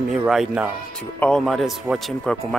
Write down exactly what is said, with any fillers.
Me right now to all mothers watching Kwaku